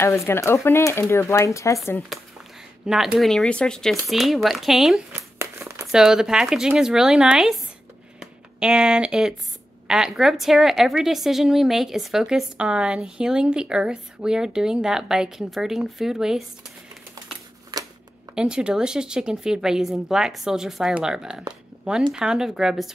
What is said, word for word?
I was going to open it and do a blind test and not do any research, just see what came. So the packaging is really nice, and it's at Grubterra, every decision we make is focused on healing the earth. We are doing that by converting food waste into delicious chicken feed by using black soldier fly larvae. One pound of grub is